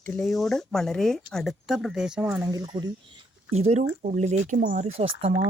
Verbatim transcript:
വെറ്റിലയോട് വളരെ അടുത്ത പ്രദേശമാണെങ്കിൽ കൂടി ഇതൊരു ഉള്ളിലേക്ക് മാറി സ്വസ്ഥമായി